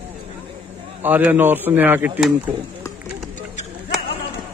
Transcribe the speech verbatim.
आर्यन और स्नेहा की टीम को।